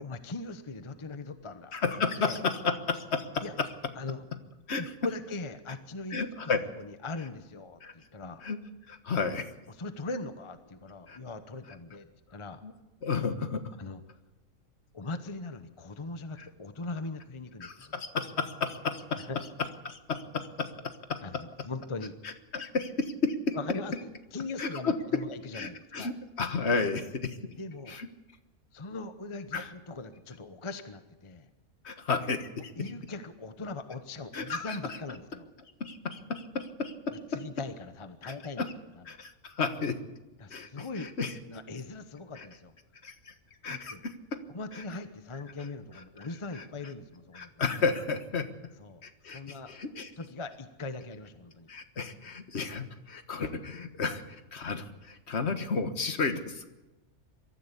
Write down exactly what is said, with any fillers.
お前金魚すくいでどうやって投げとったんだいや、あの、一個だけあっちの入り口のとこにあるんですよって言ったら、はい。それ取れんのかって言うから、いや、取れたんでって言ったら、あの、お祭りなのに子供じゃなくて大人がみんな釣りに行くんですよ。あの、本当に。わかります？金魚すくいはまた子供が行くじゃないですか。はい。でも、そのうなぎのとこだけちょっとおかしくなってて、はい。見る客大人ば、しかもおじさんばっかなんですよ。釣りたいから多分食べたいんですよ。はい。すごい、なんか絵面すごかったんですよ。お祭り入ってさんけんめのところにおじさんいっぱいいるんですよ、そこに。そう、そんな時がいっかいだけありました、本当に。いや、これ、かなり面白いです。